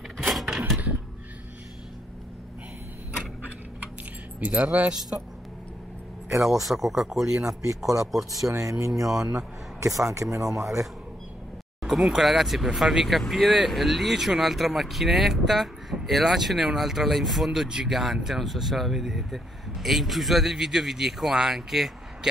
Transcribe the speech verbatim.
Vi dà il resto e la vostra Coca-Colina, piccola porzione mignon, che fa anche meno male. Comunque ragazzi, per farvi capire, lì c'è un'altra macchinetta e là ce n'è un'altra là in fondo gigante, non so se la vedete. E in chiusura del video vi dico anche